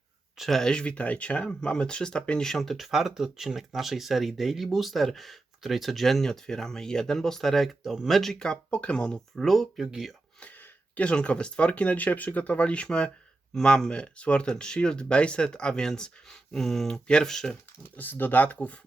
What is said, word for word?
Cześć, witajcie. Mamy trzysta pięćdziesiąty czwarty odcinek naszej serii Daily Booster, w której codziennie otwieramy jeden boosterek do Magica, Pokemonów lub Yu-Gi-Oh! Kieszonkowe stworki na dzisiaj przygotowaliśmy. Mamy Sword and Shield Base Set, a więc mm, pierwszy z dodatków